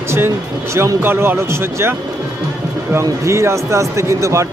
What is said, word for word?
জমকালো আলোকসজ্জা এবং ভিড় আস্তে আস্তে কিন্তু বাড়ছে।